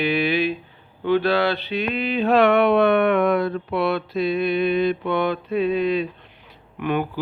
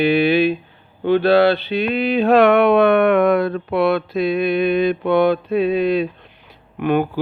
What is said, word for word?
এই উদাসী হাওয়ার পথে পথে মুখ